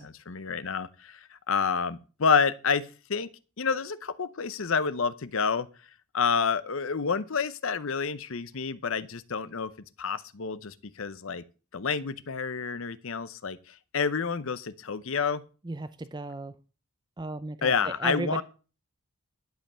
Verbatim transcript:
sense for me right now. Um, but I think, you know, there's a couple places I would love to go. Uh, uh, one place that really intrigues me, but I just don't know if it's possible just because, like, the language barrier and everything else, like, everyone goes to Tokyo. You have to go. Oh my god, e Yeah, I everybody want